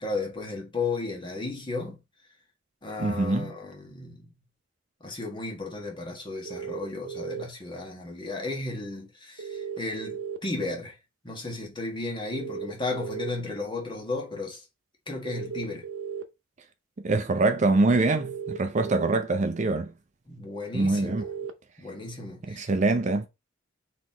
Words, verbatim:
claro, después del Po y el Adagio, Ujú. ah, ha sido muy importante para su desarrollo, o sea, de la ciudad en realidad. Es el, el Tíber. No sé si estoy bien ahí porque me estaba confundiendo entre los otros dos, pero s- creo que es el Tíber. Es correcto, muy bien. Respuesta correcta es el Tíber. Muy bien, Buenísimo, buenísimo. excelente.